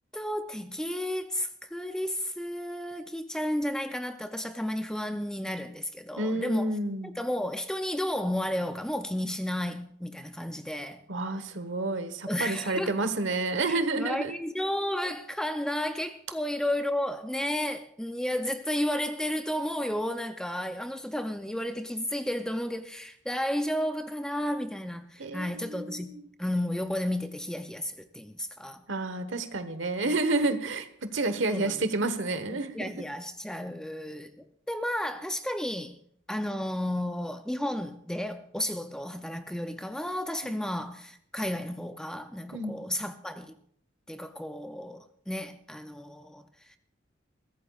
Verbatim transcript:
と敵作りすぎちゃうんじゃないかなって私はたまに不安になるんですけうーど、でも、なんかん。もう人にどう思われようがもう気にしないみたいな感じで、わあ、すごい。さっぱりされてますね。大丈夫かな、結構いろいろね。いや、絶対言われてると思うよ。なんか、あの人多分言われて傷ついてると思うけど、大丈夫かなみたいな。えはい。ちょっと私、ー、あの、もう横で見ててヒヤヒヤするっていうんですか。ああ、確かにね。こっちがヒヤヒヤしてきますね。ヒヤヒヤしちゃう。で、まあ、確かに、あのー日本でお仕事を働くよりかは、確かにまあ、海外の方が、なんかこう、うん。さっぱりっていうかこう、ね、あのー